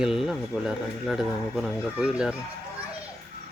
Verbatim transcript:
எல்லாம் அங்கே போய் விளையாடுறாங்க விளையாடுது அங்கே போகிறாங்க அங்கே போய் விளையாடுறாங்க.